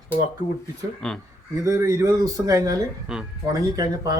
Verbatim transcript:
അപ്പോൾ വക്ക് പൊട്ടിച്ചു. ഇതൊരു ഇരുപത് ദിവസം കഴിഞ്ഞാൽ ഉണങ്ങി കഴിഞ്ഞാൽ